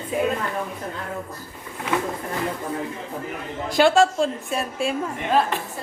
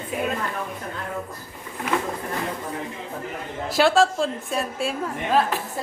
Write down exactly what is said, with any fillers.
Si Emma nung isang araw pa. Shout out po si Ate Emma.